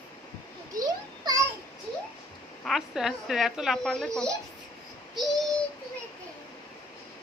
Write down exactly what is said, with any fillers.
আস্তে আস্তে এত লাফালে